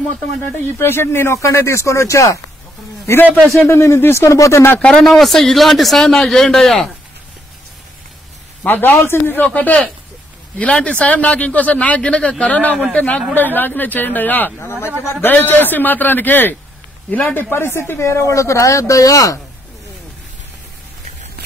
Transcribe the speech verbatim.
మొత్తం అంటే ఈ పేషెంట్ నేను ఒక్కడే తీసుకొని వచ్చా. ఇదే పేషెంట్ నేను తీసుకొని పోతే నాకు కరోనా వస్తే ఇలాంటి సాయం నాకు చేయండి అయ్యా. నాకు కావాల్సింది ఇది ఒకటే, ఇలాంటి సాయం నాకు ఇంకోసారి నాకు గినక కరోనా ఉంటే నాకు కూడా ఇలాగనే చేయండి అయ్యా. దయచేసి మాత్రానికి ఇలాంటి పరిస్థితి వేరే వాళ్ళకు రాయొద్దయ్యా.